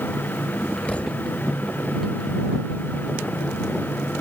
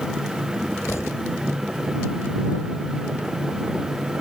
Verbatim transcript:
(no speech)